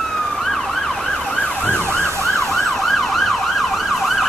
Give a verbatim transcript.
(no speech)